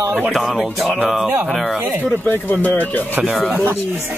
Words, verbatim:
McDonald's. McDonald's. No, no, Panera. Let's go to Bank of America. Panera.